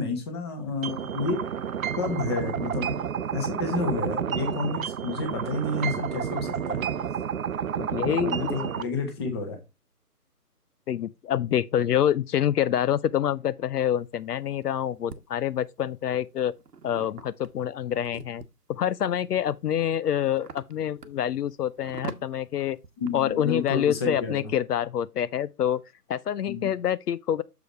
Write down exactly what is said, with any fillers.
नहीं सुना अ, ये कब है? मतलब ऐसा कैसे हो गया यार? ये कॉमिक्स मुझे पता ही नहीं है, ऐसा कैसे हो सकता है? यही मुझे तो रिग्रेट फील हो रहा है। अब देखो, जो जिन किरदारों से तुम अवगत रहे हो उनसे मैं नहीं रहा हूँ, वो तुम्हारे बचपन का एक अ, महत्वपूर्ण अंग रहे हैं। तो हर समय के अपने अ, अपने वैल्यूज होते हैं, हर समय के, और हम्म, उन्हीं बिल्कुल वैल्यूज सही से कह अपने रहे हो। किरदार होते हैं। तो ऐसा नहीं हम्म, कहना ठीक होगा